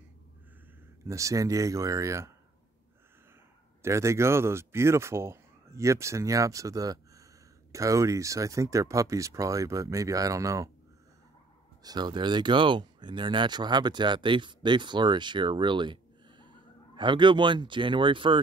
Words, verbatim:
in the San Diego area. There they go, those beautiful yips and yaps of the coyotes. I think they're puppies probably, but maybe, I don't know. So there they go in their natural habitat. They, they flourish here, really. Have a good one, January first.